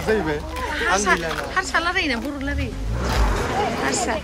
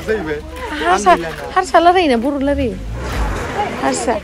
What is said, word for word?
Harsa harsa lari na buru lari. Harsa.